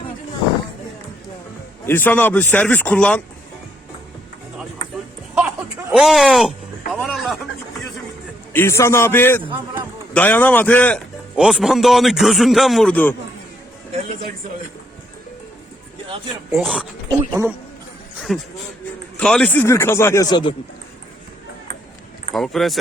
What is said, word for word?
İhsan abi servis kullan. Oo! Aman Allah'ım gitti, gözüm gitti. İhsan abi dayanamadı. Osman Doğan'ı gözünden vurdu. Elle sergisi abi. Atıyorum. Oh! Oy anam. Talihsiz bir kaza yaşadım. Pamuk Prenses.